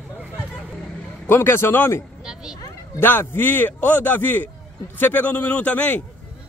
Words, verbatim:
Como que é seu nome? Davi. Davi. Ô, Davi, você pegou o número um também?